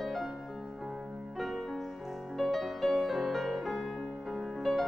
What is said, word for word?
(no speech)